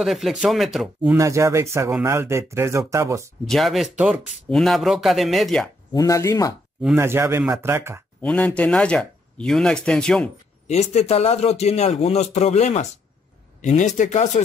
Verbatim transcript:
de flexómetro, una llave hexagonal de tres octavos, llaves Torx, una broca de media, una lima, una llave matraca, una entenalla y una extensión. Este taladro tiene algunos problemas. En este caso